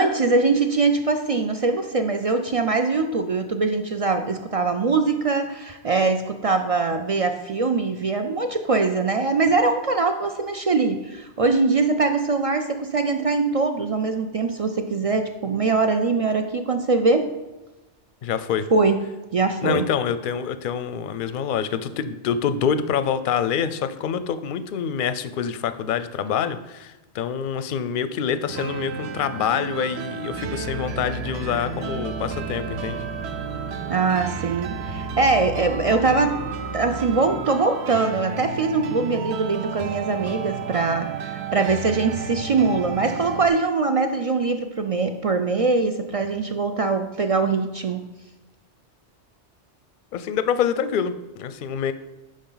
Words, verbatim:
Antes a gente tinha, tipo assim, não sei você, mas eu tinha mais o YouTube. O YouTube a gente usava, escutava música, é, escutava, via filme, via um monte de coisa, né? Mas era um canal que você mexia ali. Hoje em dia você pega o celular, você consegue entrar em todos ao mesmo tempo, se você quiser, tipo, meia hora ali, meia hora aqui, quando você vê, Já foi. foi, já Não, foi. então, eu tenho, eu tenho a mesma lógica. Eu tô, te- eu tô doido pra voltar a ler, só que como eu tô muito imerso em coisa de faculdade e trabalho, então, assim, meio que ler tá sendo meio que um trabalho, aí eu fico sem vontade de usar como passatempo, entende? Ah, sim. É, é, eu tava, assim, vol- tô voltando. Eu até fiz um clube ali do livro com as minhas amigas pra, pra ver se a gente se estimula. Mas colocou ali uma meta de um livro por, me- por mês pra gente voltar, a pegar o ritmo. Assim, dá pra fazer tranquilo. Assim, um mês.